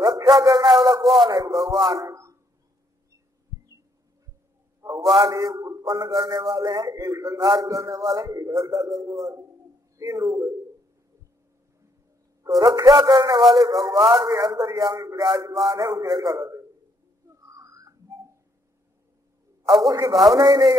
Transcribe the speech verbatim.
रक्षा करने वाला कौन है? भगवान है। भगवान एक उत्पन्न करने वाले हैं, एक संहार करने वाले, एक रक्षा करने वाले, तीन रूप है। तो रक्षा करने वाले भगवान भी अंतर्यामी विराजमान है, उसकी रक्षा करते। अब उसकी भावना ही नहीं